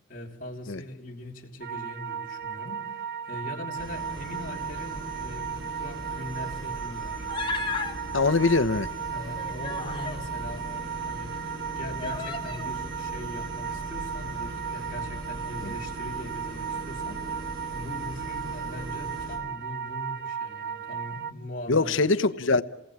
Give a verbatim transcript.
e, Evet. fazlasıyla ilgini çe- çekeceğini diye düşünüyorum. E, ya da mesela Emin Alper'in e, Kırk Günler fi- filmi var. Ha, onu biliyorum, evet. Aha, o, onun mesela hani ger- gerçekten bir şey yapmak istiyorsan, bir ger- gerçekten el- eleştiriye getirmek istiyorsan bu bu film ben- bence tam bu bunluk bir şey yani tam Yok, muazzam bir şey de çok şey. güzel.